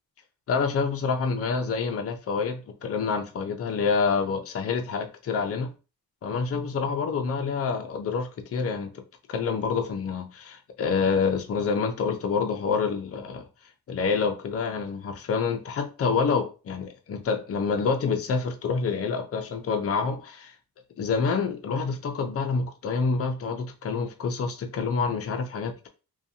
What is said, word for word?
لا انا شايف بصراحه ان هي زي ما لها فوائد واتكلمنا عن فوائدها اللي هي سهلت حاجات كتير علينا. فما انا شايف بصراحه برضو انها ليها اضرار كتير. يعني انت بتتكلم برضو في ان آه اسمه إيه، زي ما انت قلت برضو حوار ال- آه، العيله وكده. يعني حرفيا انت حتى ولو يعني انت لما دلوقتي بتسافر تروح للعيله او كده عشان تقعد معاهم، زمان الواحد افتقد بقى لما كنت ايام بقى بتقعدوا تتكلموا في قصص، تتكلموا عن مش عارف حاجات